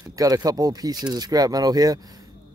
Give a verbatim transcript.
Got a couple pieces of scrap metal here.